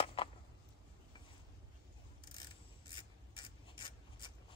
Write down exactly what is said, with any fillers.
(no speech)